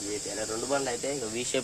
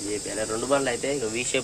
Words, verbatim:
చెప్పి రెండు బండ్లు అయితే వి షేప్